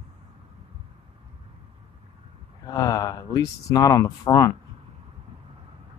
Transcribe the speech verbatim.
Ah, at least it's not on the front.